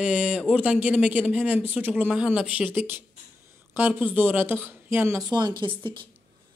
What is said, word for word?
Ee, oradan gelime gelim hemen bir sucuklu makarna pişirdik. Karpuz doğradık. Yanına soğan kestik.